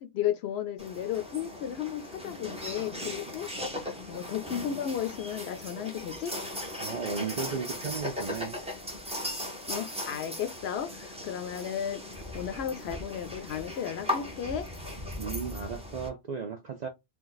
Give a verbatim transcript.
네가 조언을 준 대로 테니스를 한번 찾아볼게. 그리고 뭐 대충 통과한 거 있으면 나 전화해도 되지? 어, 언제든지 편하게 전화해. 어, 알겠어. 그러면은 오늘 하루 잘 보내고 다음에 또 연락할게. 음, 알았어. 또 연락하자.